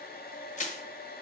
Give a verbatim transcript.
(no speech)